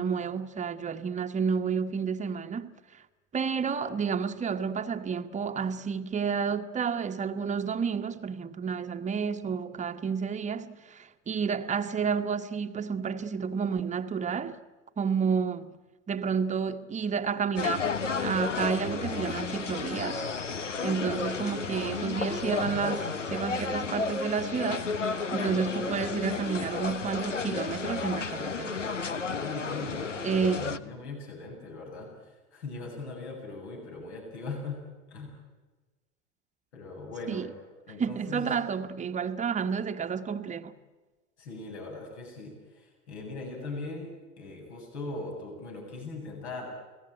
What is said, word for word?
muevo, o sea, yo al gimnasio no voy un fin de semana, pero digamos que otro pasatiempo así que he adoptado es algunos domingos, por ejemplo, una vez al mes o cada quince días, ir a hacer algo así, pues un parchecito como muy natural, como de pronto ir a caminar. Acá hay algo que se llama ciclovías. Entonces, como que esos días cierran, las, cierran ciertas partes de la ciudad, entonces tú puedes ir a caminar unos cuantos kilómetros en la carretera. Eh, Me parece muy excelente, ¿verdad? Llevas una vida pero muy, pero muy activa. Pero bueno, sí, eso entonces, trato, porque igual trabajando desde casa es complejo. sí, la verdad es que sí. Eh, mira, yo también eh, justo, tu- bueno, quise intentar